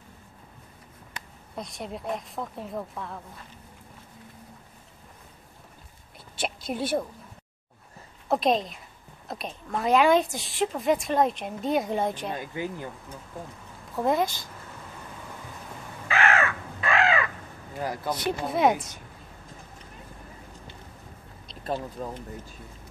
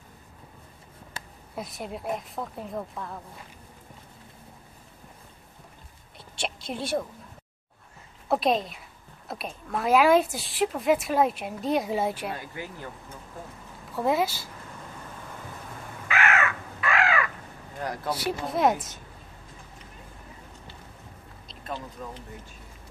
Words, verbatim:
Echt, ze hebben echt fucking veel palen. Ik check jullie zo. Oké, okay. oké. Okay. Mariano heeft een super vet geluidje, een diergeluidje. Ja, ik weet niet of het nog kan. Probeer eens. Ja, ik kan super vet. Ik kan het wel een beetje.